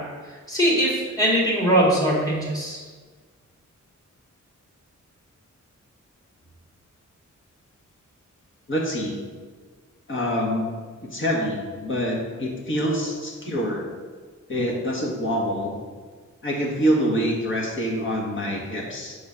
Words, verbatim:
See if anything rubs or pinches. Let's see. Um, it's heavy, but it feels secure. It doesn't wobble. I can feel the weight resting on my hips.